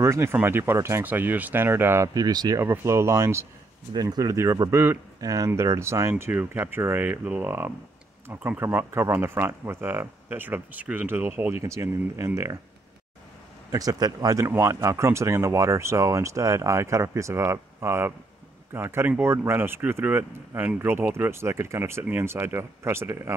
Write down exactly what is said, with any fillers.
Originally for my deep water tanks I used standard uh, P V C overflow lines that included the rubber boot, and that are designed to capture a little um, a chrome cover on the front with a, that sort of screws into the little hole you can see in, in there. Except that I didn't want uh, chrome sitting in the water, so instead I cut a piece of a uh, uh, cutting board, ran a screw through it, and drilled a hole through it so that I could kind of sit in the inside to press it uh,